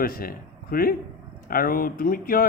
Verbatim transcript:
হৈছে খুৰী আৰু তুমি কিয়